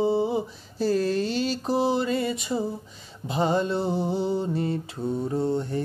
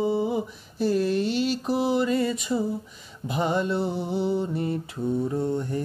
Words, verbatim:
এই করেছো ভালো নিঠুর হে।